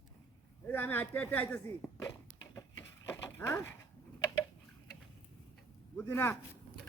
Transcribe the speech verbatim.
এই আমি হাঁটতে হাঁটতে আইতেছি, হ্যাঁ বুঝি না।